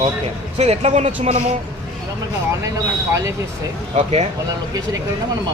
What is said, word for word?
Okay, so ఇది ఎట్లా కొనొచ్చు మనము? ఆన్లైన్లో మనం కాల్ చేసి ఇస్తే ఓకే వాళ్ళ లొకేషన్ ఎక్కడ ఉన్నా మనం